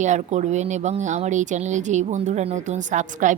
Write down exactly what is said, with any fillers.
share করবেন এবং আমার এই চ্যানেলে যেই বন্ধুরা নতুন সাবস্ক্রাইব